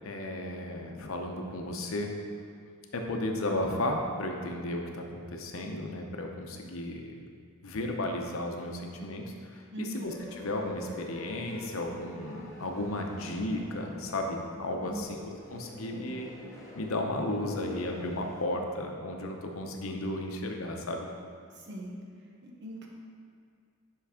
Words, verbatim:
eh, falando com você, é poder desabafar para eu entender o que está acontecendo, né, para eu conseguir verbalizar os meus sentimentos. E se você Uhum. tiver alguma experiência, algum, alguma dica, sabe, algo assim, conseguir me, me dar uma luz aí, abrir uma porta onde eu não estou conseguindo enxergar, sabe? Sim. E